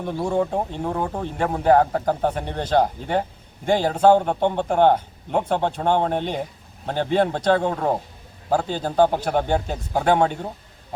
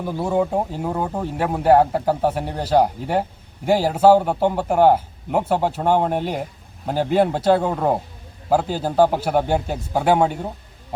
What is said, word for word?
ಒಂದು ನೂರು ಓಟು ಇನ್ನೂರು ಓಟು ಹಿಂದೆ ಮುಂದೆ ಆಗ್ತಕ್ಕಂಥ ಸನ್ನಿವೇಶ ಇದೆ. ಇದೇ ಎರಡು ಸಾವಿರದ ಹತ್ತೊಂಬತ್ತರ ಲೋಕಸಭಾ ಚುನಾವಣೆಯಲ್ಲಿ ಮನೆ ಬಿ ಎನ್ ಬಚ್ಚೇಗೌಡರು ಭಾರತೀಯ ಜನತಾ ಪಕ್ಷದ ಅಭ್ಯರ್ಥಿಯಾಗಿ ಸ್ಪರ್ಧೆ ಮಾಡಿದರು.